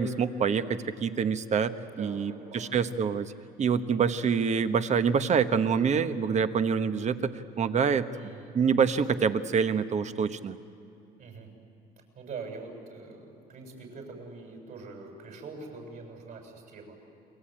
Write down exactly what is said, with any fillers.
смог поехать в какие-то места и путешествовать. И вот небольшие большая небольшая экономия, благодаря планированию бюджета, помогает небольшим хотя бы целям, это уж точно. Мгм. Ну да, я вот, э, в принципе, к этому и тоже пришел, что мне нужна система.